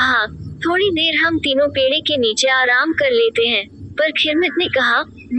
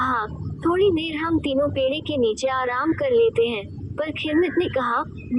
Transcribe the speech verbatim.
हाँ, थोड़ी देर हम तीनों पेड़ के नीचे आराम कर लेते हैं, पर खिरमित ने कहा,